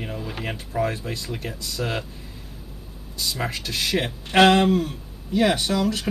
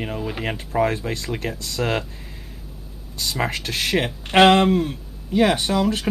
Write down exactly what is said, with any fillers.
you know, where the Enterprise basically gets uh, smashed to shit. Um, yeah, so I'm just going